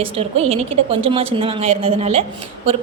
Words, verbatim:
Taste இருக்கும். எனக்கு இதை கொஞ்சமாக சின்ன வெங்காயம் இருந்ததுனால ஒரு